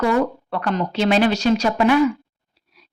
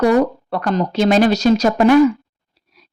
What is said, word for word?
నీకు ఒక ముఖ్యమైన విషయం చెప్పనా?